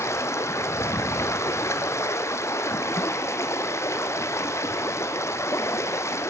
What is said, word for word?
(no speech)